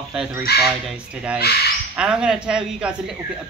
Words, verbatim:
every Fridays today, and I'm going to tell you guys a little bit